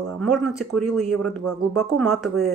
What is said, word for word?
Можно антикурилы Евро два. Глубоко матовые